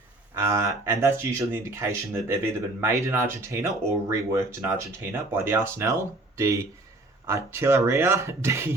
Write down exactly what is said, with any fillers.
Uh, and that's usually an indication that they've either been made in Argentina or reworked in Argentina by the Arsenal de Artillería de